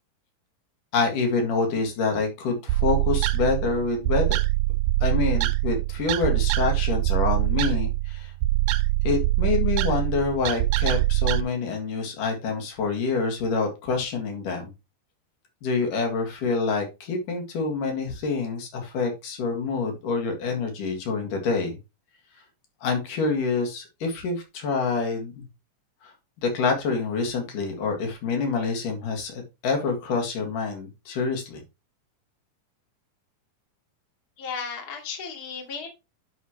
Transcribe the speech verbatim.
I even noticed that I could focus better with better I mean with fewer distractions around me. It made me wonder why I kept so many unused items for years without questioning them. Do you ever feel like keeping too many things affects your mood or your energy during the day? I'm curious if you've tried decluttering recently or if minimalism has ever crossed your mind seriously. Yeah, actually,